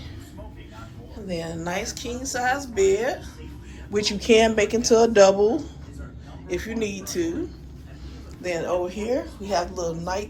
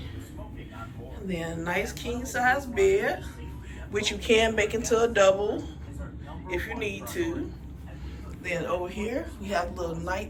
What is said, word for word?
And then a nice king size bed, which you can make into a double if you need to. Then over here, we have a little night